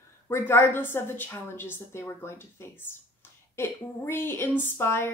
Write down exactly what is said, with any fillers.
regardless of the challenges that they were going to face. It re-inspired